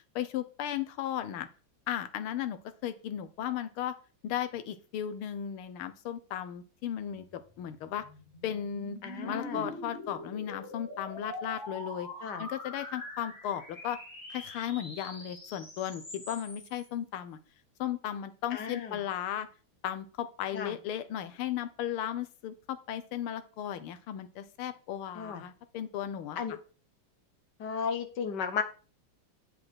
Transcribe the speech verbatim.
ไปชุบแป้งทอดน่ะ อา อันนั้นน่ะหนูก็เคยกิน หนูว่ามันก็ได้ไปอีกฟีลหนึ่งในน้ำส้มตำที่มันมีกับ เหมือนกับว่าเป็นอมะละกอา ทอดกรอบ แล้วมีน้ำส้มตำราด ๆ โรย ค่ๆ มันะ ก็จะได้ทั้งความกรอบ แล้วก็คล้าย ๆ เหมือนยำเลย ส่วนตัวหนูคิดว่ามันไม่ใช่ส้มตำอะ ส้มตำมันต้องเส้นปลาอา ร้าตำเข้าไปค่เะ ละ ๆ หน่อย ให้น้ำปลาร้ามันซึบเข้าไป เส้นมะละกอ อย่างเงี้ยค่ะ มันจะแซ่บกว่า ค่ะ ถ้าเป็นตัวหนูออะัน ค่นี้ ะ ใช่ จริงมาก ๆ